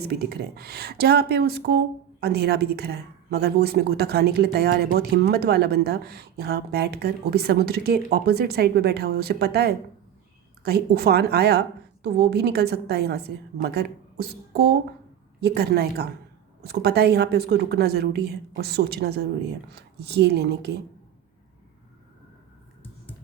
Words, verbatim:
भी दिख रहे हैं, जहाँ पे उसको अंधेरा भी दिख रहा है, मगर वो इसमें गोता खाने के लिए तैयार है। बहुत हिम्मत वाला बंदा यहाँ बैठकर, वो भी समुद्र के ऑपोजिट साइड पे बैठा हुआ है। उसे पता है कहीं उफान आया तो वो भी निकल सकता है यहाँ से, मगर उसको ये करना है काम। उसको पता है यहाँ पे उसको रुकना ज़रूरी है और सोचना ज़रूरी है। ये लेने के